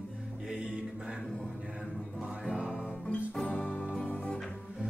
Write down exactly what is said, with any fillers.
ja ik ben nog niet maar ja.